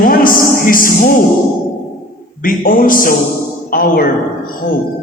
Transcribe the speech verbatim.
wants His hope be also our hope.